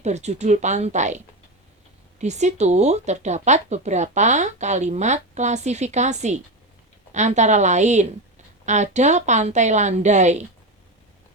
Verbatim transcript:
berjudul pantai. Di situ terdapat beberapa kalimat klasifikasi. Antara lain, ada pantai landai,